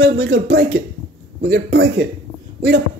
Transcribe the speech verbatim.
We're going to break it. We're going to break it. We don't